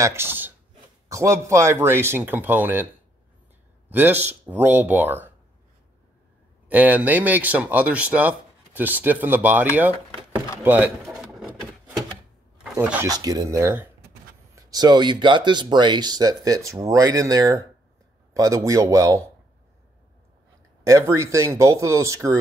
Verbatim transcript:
X Club five Racing component, this roll bar. And they make some other stuff to stiffen the body up, but let's just get in there. So you've got this brace that fits right in there by the wheel well. Everything, both of those screws